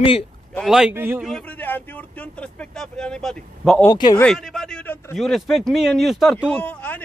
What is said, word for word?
Me, like you, you every day and you don't respect anybody. But okay, wait. Anybody you don't respect. You respect me and you start you, to.